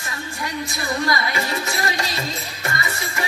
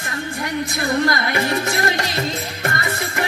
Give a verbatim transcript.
समझन छुमाई चोरी आंसू